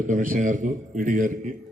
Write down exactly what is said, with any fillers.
commissioner గారికి, వీడి గారికి